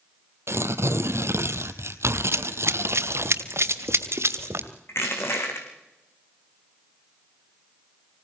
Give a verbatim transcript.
(no speech)